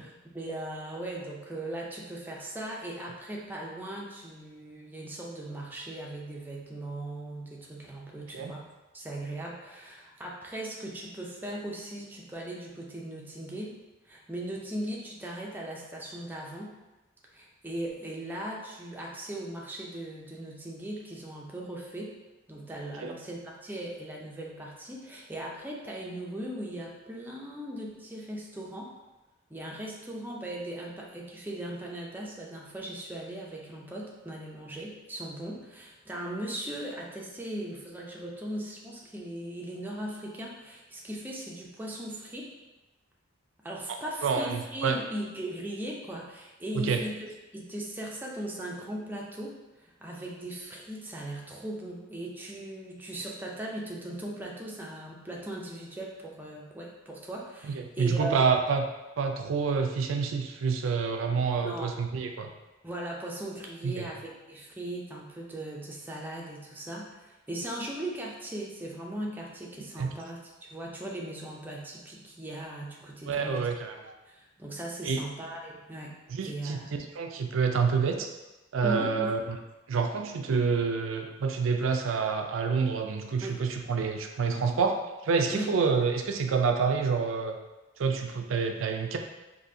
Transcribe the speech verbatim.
Mais heu, ouais, donc heu, là, tu peux faire ça et après, pas loin, tu il y a une sorte de marché avec des vêtements, des trucs un peu, tu OK. vois? C'est agréable. Après, ce que tu peux faire aussi, tu peux aller du côté de Notting Hill, mais Notting Hill, tu t'arrêtes à la station d'avant et et là, tu as accès au marché de de Notting Hill qu'ils ont un peu refait. Donc tu as la OK. l'ancienne partie et et la nouvelle partie et après tu as une rue où il y a plein de petits restaurants. Il y a un restaurant, bah, des empa qui fait des empanadas. La dernière fois, j'y suis allée avec un pote, on allait manger, ils sont bons. Tu as un monsieur à tester, il faudra que je retourne, je pense qu'il est il est nord-africain. Ce qu'il fait, c'est du poisson frit. Alors c'est pas frit Ouais. frit, il est grillé quoi et il OK. fait il te sert ça dans un grand plateau avec des frites, ça a l'air trop bon et tu tu sur ta table, il te donne ton plateau, c'est un plateau individuel pour, heu, ouais, pour toi OK et du et coup, heu pas pas pas trop, heu, fish and chips, plus, heu, vraiment, heu, Non. poisson grillé, quoi? Voilà, poisson grillé OK. avec des frites, un peu de de salade et tout ça et c'est un joli quartier, c'est vraiment un quartier qui est OK. sympa, t tu vois tu vois les maisons un peu atypiques qu'il y a du côté de Ouais, ouais, Londres? ouais, carrément Donc ça, c'est et sympa et ouais juste et heu petite question qui peut être un peu bête, Mmh mh, oui. hem, genre quand tu te quand tu te déplaces à à Londres, donc du coup, je suppose Oui. tu prends les tu prends les transports, tu vois, est-ce qu'il faut, Oui. heu, est-ce que c'est comme à Paris, genre, heu, tu vois, tu peux tu as tu as une ca